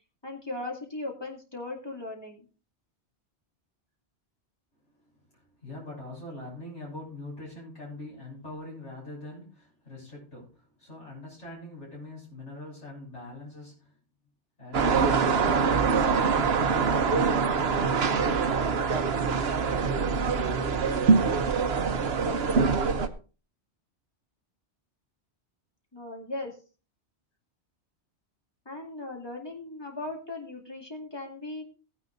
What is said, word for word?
And curiosity opens door to learning. Yeah, but also learning about nutrition can be empowering rather than restrictive. So understanding vitamins, minerals, and balances animal Uh, yes, and uh, learning about uh, nutrition can be